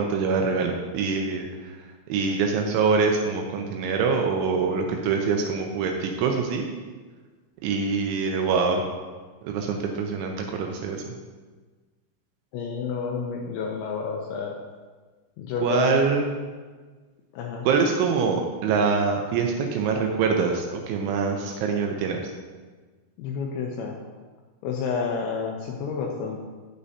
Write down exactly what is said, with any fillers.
cuánto lleva de regalo. Y, y ya sean sobres como con dinero o lo que tú decías como jugueticos así. Y wow, es bastante impresionante acordarse de eso. Sí, no, me- yo amaba, o sea, yo la, ¿Cuál, ajá. cuál es como la fiesta que más recuerdas o que más cariño le tienes? Yo creo que esa. O sea, sí tuve bastante.